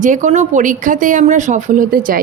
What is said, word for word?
যে কোনো পরীক্ষাতেই আমরা সফল হতে চাই,